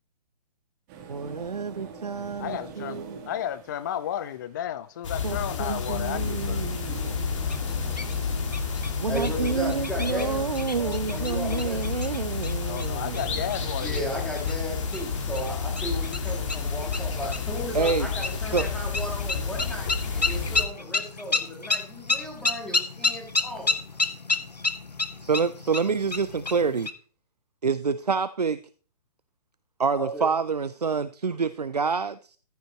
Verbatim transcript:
For every time. I gotta turn. I gotta turn my water heater down. As soon as I turn on hot water, I can put it. When hey, I you got, you got gas? Oh no, I got gas water. Yeah, I got gas too. So I, I feel where you coming from. Walk on by. Hey, I gotta turn so, that hot water on one night and then put on the rest of the night. You will burn your skin off. So let so let me just get some clarity. Is the topic, are the Father and Son two different gods?